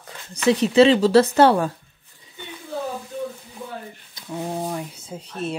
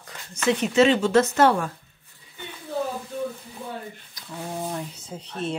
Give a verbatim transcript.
Софи, ты рыбу достала? Ой, София.